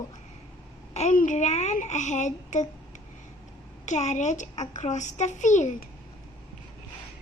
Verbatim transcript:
and ran ahead the carriage across the field.